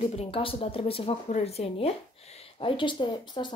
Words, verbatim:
prin casă, dar trebuie să fac curățenie. Aici este, stați